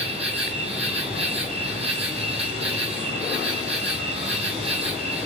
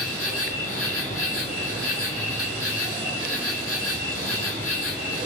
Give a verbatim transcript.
(no speech)